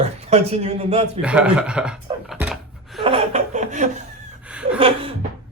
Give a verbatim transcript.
Continue in the nuts before we...